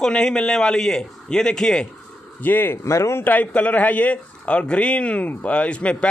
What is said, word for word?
आपको नहीं मिलने वाली। ये ये देखिए, ये मैरून टाइप कलर है ये, और ग्रीन इसमें